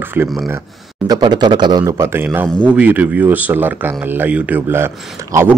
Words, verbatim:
ஃபிலிமுங்க. இந்த படத்தோட கதை வந்து பார்த்தீங்கன்னா மூவி ரிவ்யூஸ் எல்லாம் இருக்காங்கல்ல யூடியூப்பில், அவங்க